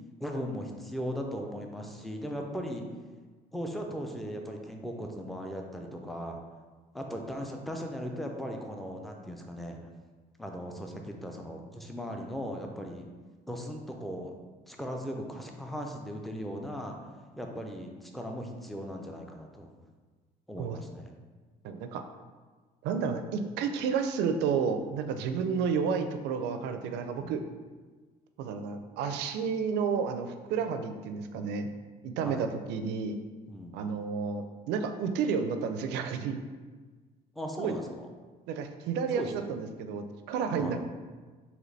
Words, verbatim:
部分も必要だと思いますし、でもやっぱり投手は投手でやっぱり肩甲骨の周りだったりとか、やっぱり打者、打者になるとやっぱりこの、なんていうんですかね、あの、そう、さっき言ったその腰回りの、やっぱりドスンとこう、力強く下下半身で打てるような、やっぱり力も必要なんじゃないかなと思いそうですね。ますね。なんか、なんだろうな、一回怪我すると、なんか自分の弱いところがわかるというか、なんか僕、どうだろうな、足の、あの、ふくらはぎっていうんですかね、痛めたはい。時に、うん。あのーなんか打てるようになったんですよ、逆に。あ、すごい、そうなんですか？なんか左足だったんすごいですね。ですけど、力入んなくはい。て。